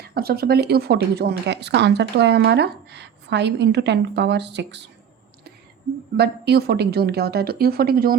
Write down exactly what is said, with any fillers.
अब सबसे पहले यू फोर्टी की ओन क्या है, इसका आंसर तो है हमारा five into ten power six. But you forty zone क्या होता है, तो यू फोर्टी जोन